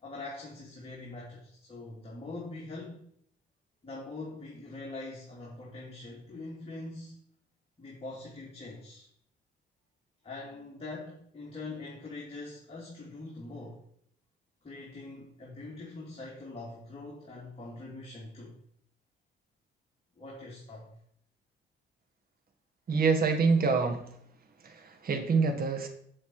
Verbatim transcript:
our actions is really matters. So the more we help, the more we realize our potential to influence the positive change, and that in turn encourages us to do the more, creating a beautiful cycle of growth and contribution too. What is thought? Yes, I think um, helping others